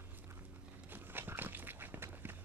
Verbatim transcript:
(no speech)